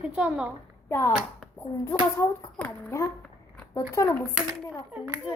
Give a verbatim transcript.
그잖아. 야, 공주가 사오는 거 아니냐? 너처럼 못생긴 애가 공주